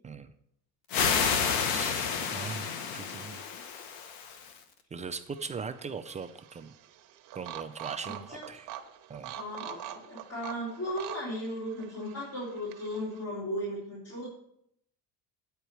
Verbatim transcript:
Mhm. 요새 스포츠를 할 데가 없어갖고 좀 그런 건 좀 아쉬운 것 같아. 어. 아 약간 코로나 이후로 좀 전반적으로 좀 그런 모임이 좀 줄